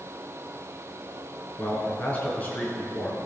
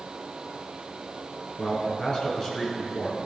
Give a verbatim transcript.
Well, I passed up a street before.